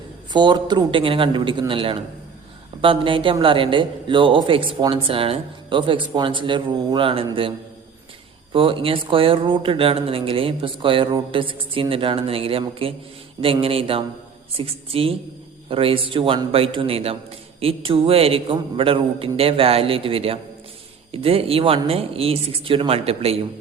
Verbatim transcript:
Fourth root എങ്ങനെ കണ്ടുപിടിക്കുന്നതാണ്. അപ്പം അതിനായിട്ട് നമ്മൾ അറിയേണ്ടത് ലോ ഓഫ് എക്സ്പോണൻസിലാണ്. ലോ ഓഫ് എക്സ്പോണൻസിൻ്റെ റൂളാണ് എന്ത്, ഇപ്പോൾ ഇങ്ങനെ സ്ക്വയർ റൂട്ട് ഇടുകയാണെന്നുണ്ടെങ്കിൽ, ഇപ്പോൾ സ്ക്വയർ റൂട്ട് സിക്സ്റ്റീൻ ഇടുകയാണെന്നുണ്ടെങ്കിൽ നമുക്ക് ഇതെങ്ങനെ എഴുതാം, sixty raise to one by two എന്ന് എഴുതാം. ഈ ടു ആയിരിക്കും ഇവിടെ റൂട്ടിൻ്റെ വാല്യൂ ആയിട്ട് വരിക. ഇത് ഈ വണ്ണ് ഈ സിക്സ്റ്റിയോട് മൾട്ടിപ്ലൈ ചെയ്യും.